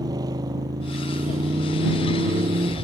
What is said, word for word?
(no speech)